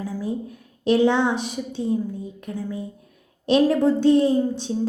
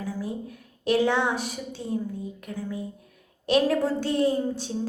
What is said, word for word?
നീക്കണമേ, എല്ലാ അശുദ്ധിയും നീക്കണമേ. എൻ്റെ ബുദ്ധിയെയും ചിന്ത